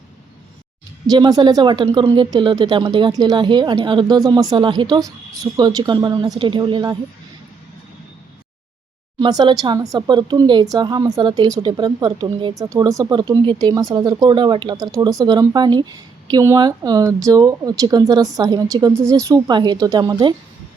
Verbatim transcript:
जे मसाल्याचं वाटण करून घेतलेलं ते त्यामध्ये घातलेलं आहे आणि अर्धा जो मसाला आहे तो सुकं चिकन बनवण्यासाठी ठेवलेला आहे. मसाला छान असा परतून घ्यायचा. हा मसाला तेल सुटेपर्यंत परतून घ्यायचा. थोडंसं परतून घेते. मसाला जर कोरडा वाटला तर थोडंसं गरम पाणी किंवा जो चिकनचा रस्सा आहे म्हणजे चिकनचं जे सूप आहे तो त्यामध्ये